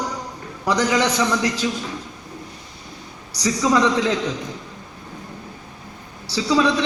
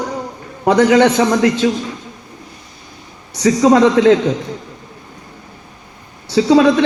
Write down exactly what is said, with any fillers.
മതങ്ങളെ സംബന്ധിച്ചും സിഖ് മതത്തിലേക്ക് സിഖ് മതത്തിലെ